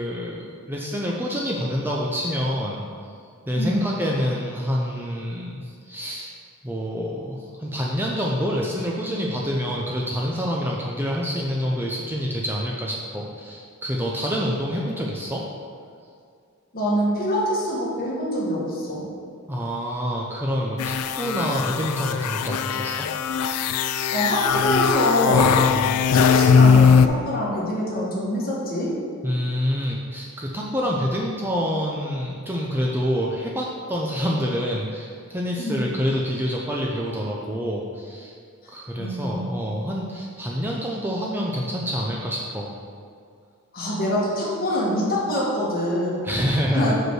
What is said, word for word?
그 레슨을 꾸준히 받는다고 치면 내 음. 생각에는 한 뭐 한 반년 정도 레슨을 꾸준히 받으면 그래도 다른 사람이랑 경기를 할 수 있는 정도의 수준이 되지 않을까 싶어. 그 너 다른 운동 해본 적 있어? 나는 필라테스밖에 해본 적이 없어. 아, 그럼 뭐 축구나 배드민턴 같은 것도 안 해봤어? 어, 학교에서 탁구랑 배드민턴 좀 했었지. 음, 그 탁구랑 배드민턴 좀 그래도 해봤던 사람들은 테니스를 음. 그래도 비교적 빨리 배우더라고. 그래서 음. 어, 한 반년 정도 하면 괜찮지 않을까 싶어. 아, 내가 또 탁구는 이탁구였거든.